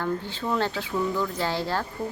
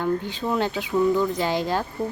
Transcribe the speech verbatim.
ভীষণ একটা সুন্দর জায়গা, খুব